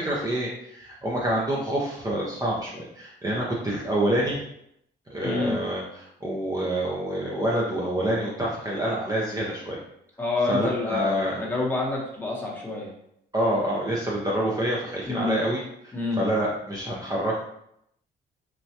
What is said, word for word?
الفكره في ايه؟ هم كان عندهم خوف صعب شويه، لان انا كنت الاولاني آه وولد واولاني وبتاع، فكان القلق عليا زياده شويه. اه انت التجربه عندك بتبقى اصعب شويه. اه اه لسه بتدربوا فيا فخايفين عليا قوي، فلا لا مش هنحرك